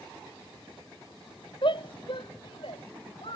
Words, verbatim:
(no speech)